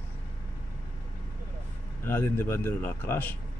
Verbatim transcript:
And I didn't depend on a crash.